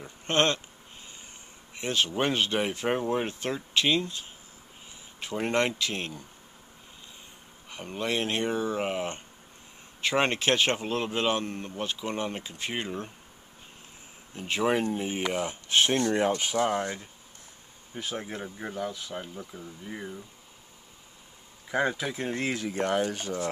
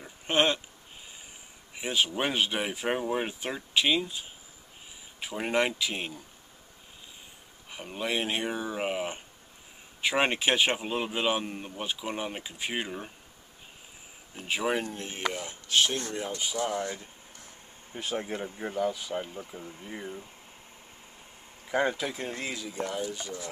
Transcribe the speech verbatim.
It's Wednesday, February thirteenth, twenty nineteen. I'm laying here uh, trying to catch up a little bit on what's going on in the computer, enjoying the uh, scenery outside. At least I get a good outside look of the view. Kind of taking it easy, guys. Uh,